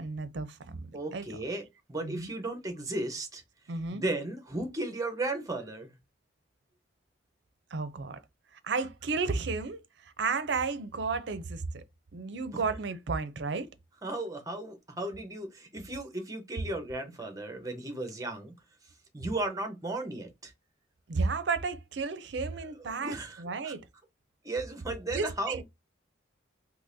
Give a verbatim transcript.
another family. Okay, but if you don't exist, mm-hmm. then who killed your grandfather? Oh God. I killed him and I got existed. You got my point, right? How how how did you if you if you kill your grandfather when he was young, you are not born yet. Yeah, but I killed him in past, right? Yes, but then Just how? think.